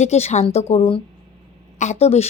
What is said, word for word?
নিজেকে শান্ত করুন। এত বেশি